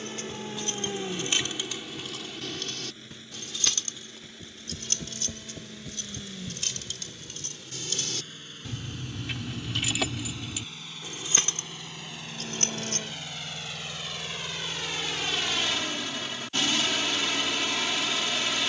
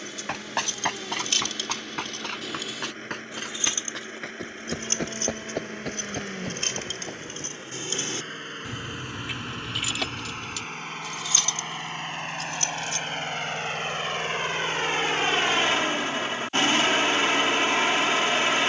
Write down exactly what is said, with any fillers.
(no speech)